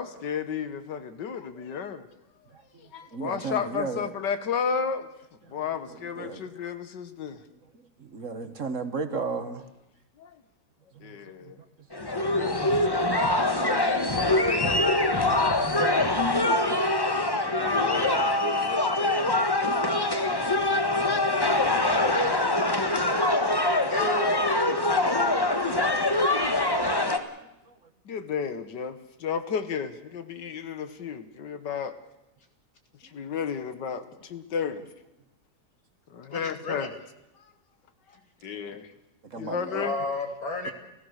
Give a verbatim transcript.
I'm scared to even fucking do it, to be honest. When I shot myself in that club, boy, I was scared of electricity ever since then. You gotta turn that brake off. Good damn, Jeff. Jeff, cooking. We're gonna be eating in a few. Give me about. We should be ready at about two thirty. Half past. Yeah. Like I'm you hungry? Uh, burn it.